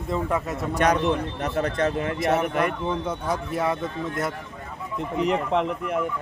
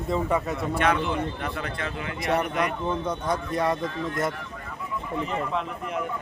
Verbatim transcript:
देऊन टाकायचं चार दोन दाताला चार दोन चार दात दोन दात हात ही आदत मध्ये हात एक पाळलं ती आदत